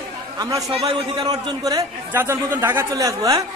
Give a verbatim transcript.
আমরা সবাই অধিকার অর্জন করে যার যার মতন ঢাকা চলে আসবো। হ্যাঁ।